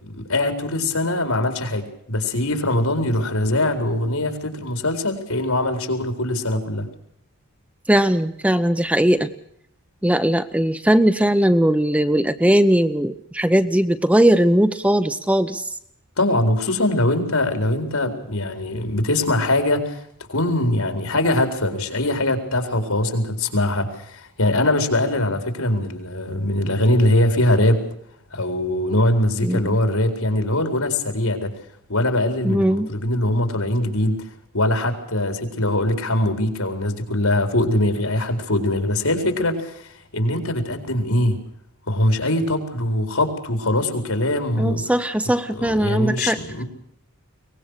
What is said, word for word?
قاعد طول السنة ما عملش حاجة، بس يجي في رمضان يروح رازع له أغنية في تتر مسلسل كأنه عمل شغل كل السنة كلها. فعلا فعلا دي حقيقة. لا لا، الفن فعلا وال- والأغاني والحاجات دي بتغير المود خالص خالص. طبعا، وخصوصا لو انت لو انت يعني بتسمع حاجة تكون يعني حاجة هادفة، مش أي حاجة تافهة وخلاص انت بتسمعها. يعني أنا مش بقلل على فكرة من ال- من الأغاني اللي هي فيها راب، أو نوع المزيكا اللي هو الراب، يعني اللي هو الغنى السريع ده. ولا بقلل من مم. المطربين اللي هم طالعين جديد، ولا حتى ستي لو هقولك حمو بيكا والناس دي كلها فوق دماغي، أي حد فوق دماغي. بس هي الفكرة ان انت بتقدم ايه. ما هو مش اي طبل وخبط وخلاص وكلام اه و... صح صح، فعلا يعني عندك مش حق.